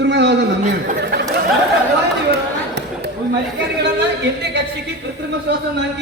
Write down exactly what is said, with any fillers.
മരിക്കാനുകളെല്ലാം എന്റെ കക്ഷിക്ക് കൃത്രിമ ശ്വാസം നൽകി